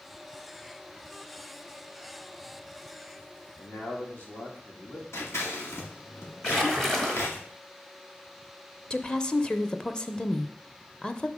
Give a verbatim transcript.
And now with his left and lift. After passing through the Porte Saint-Denis, at the